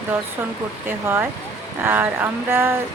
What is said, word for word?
দর্শন করতে হয়। আর আমরা